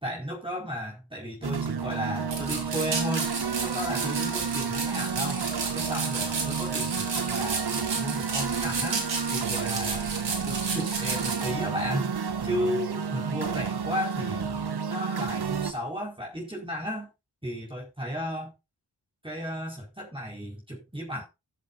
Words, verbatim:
tại lúc đó mà tại vì tôi chỉ gọi là tôi đi quên thôi, lúc đó là tôi cũng có tiền khách hàng đâu, lúc xong rồi tôi có tiền mà mua một con khách hàng á thì gọi là được đẹp một tí các bạn, chứ mình mua rẻ quá thì nó lại cũng xấu á và ít chức năng á. Thì tôi thấy uh, cái uh, sở thích này chụp nhiếp ảnh